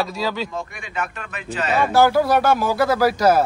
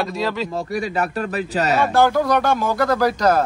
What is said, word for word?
ਲੱਗਦੀਆਂ ਵੀ ਮੌਕੇ ਤੇ ਡਾਕਟਰ ਬੈਠਾ ਹੈ। ਡਾਕਟਰ ਸਾਡਾ ਮੌਕੇ ਤੇ ਬੈਠਾ